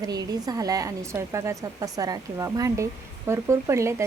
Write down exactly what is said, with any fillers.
Ready झाला आहे आणि स्वयंपाकाचा पसारा किंवा भांडे भरपूर पडले.